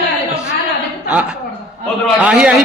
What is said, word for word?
ਆਹੀ ਆਹੀ